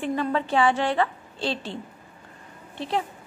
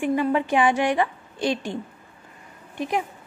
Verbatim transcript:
Number क्या आ जाएगा, eighty. ठीक है,